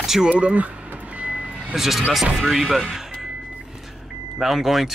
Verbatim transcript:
two Odom. It's just a best of three, but now I'm going to